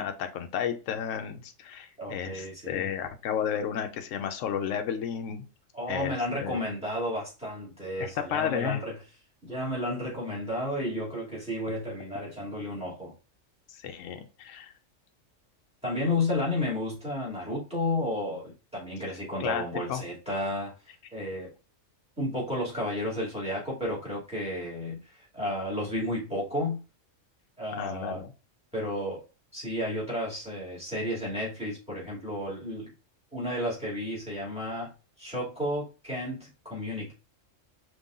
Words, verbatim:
Attack on Titans. Okay, este, sí. Acabo de ver una que se llama Solo Leveling. Oh, este, me la han recomendado bastante. Está padre. Ya me, re, ya me la han recomendado y yo creo que sí voy a terminar echándole un ojo. Sí. También me gusta el anime, me gusta Naruto, o también crecí con Dragon Ball Z, eh, un poco Los Caballeros del Zodiaco, pero creo que uh, los vi muy poco. Uh, ah, pero sí, hay otras eh, series de Netflix, por ejemplo, una de las que vi se llama Shoko Can't Communicate.